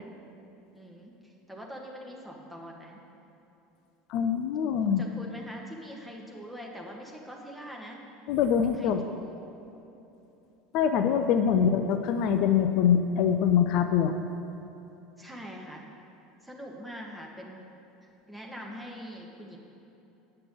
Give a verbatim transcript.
อืมแต่ว่าตอนนี้มันมีสองตอนนะอ๋อจะคุ้นไหมคะที่มีไคจูด้วยแต่ว่าไม่ใช่ก็อดซิลล่านะต้องไปดูเป็นให้จบไคจูใช่ค่ะที่มันเป็นหุ่นยนต์แล้วข้างในจะมีคนไอ้คนบังคับอยู่อะใช่ค่ะสนุกมากค่ะเป็นแนะนำให้คุณหญิง